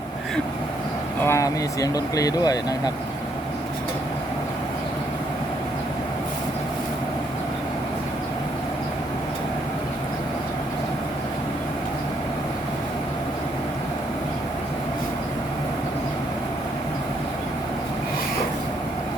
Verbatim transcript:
เพราะว่ามีเสียงดนตรีด้วยนะครับ